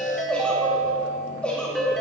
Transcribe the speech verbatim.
(no speech)